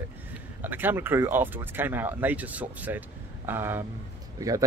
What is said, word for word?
And the camera crew afterwards came out and they just sort of said, um, we go, they